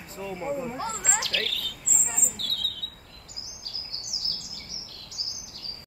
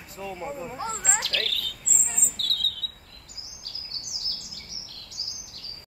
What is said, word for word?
Oh my god. Hey.